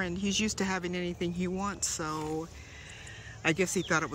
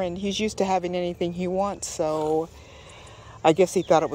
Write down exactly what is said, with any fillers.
And he's used to having anything he wants, so I guess he thought it was